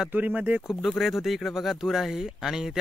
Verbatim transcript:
तुरीमध्ये खूप डुकरं येत होते. इकडे बघा तूर आहे आणि